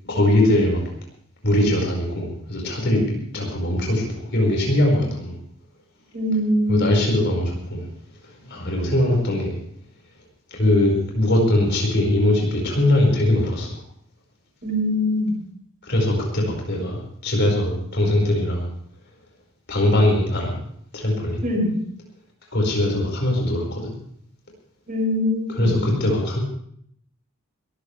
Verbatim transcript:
거위들이 막 무리지어 다니고 그래서 차들이 잠깐 멈춰주고 이런 게 신기한 것 같아요. 음. 그리고 날씨도 너무 좋고 아 그리고 생각났던 게 그 묵었던 집이 이모 집이 천장이 되게 높았어. 음. 그래서 그때 막 내가 집에서 동생들이랑 방방이 알아? 트램폴린? 음. 그거 집에서 막 하면서 놀았거든. 음. 그래서 그때 막 한